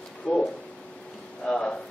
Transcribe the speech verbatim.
Cool. Uh,